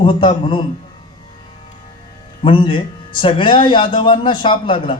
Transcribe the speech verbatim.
होता म्हणून, म्हणजे सगळ्या यादवांना शाप लागला